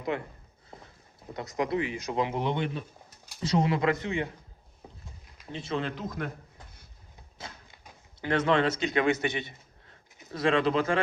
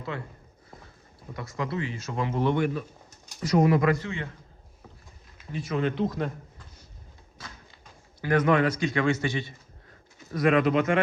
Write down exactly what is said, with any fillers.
Отак складу її, щоб вам було видно, що воно працює. Нічого не тухне. Не знаю, наскільки вистачить заряду батареї.